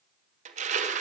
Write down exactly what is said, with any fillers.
(no speech)